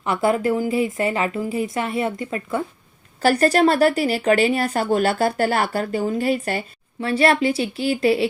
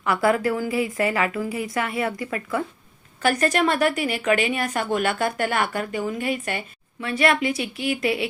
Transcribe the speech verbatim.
आकार देऊन घ्यायचा आहे, लाटून घ्यायचा आहे अगदी पटकन. कलत्याच्या मदतीने कडेने असा गोलाकार त्याला आकार देऊन घ्यायचा आहे. म्हणजे आपली चिक्की इथे एक